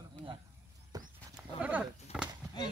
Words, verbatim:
Enggak.